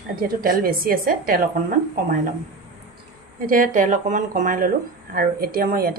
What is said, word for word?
যেহেতু তেল বেছি আছে তেল অকণমান কমাই ল'ম এতিয়া তেল অকণমান কমাই ল'লোঁ আৰু এতিয়া মই ইয়াতে